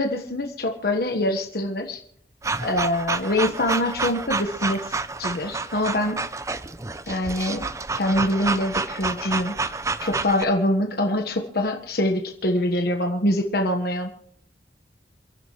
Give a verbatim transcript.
Dismiss çok böyle yarıştırılır. Ee, ve insanlar çoğunlukla dismissçidir. Ama ben yani kendim bildiğim kültürüm çok daha bir azınlık ama çok daha şey bir kitle gibi geliyor bana. Müzikten anlayan.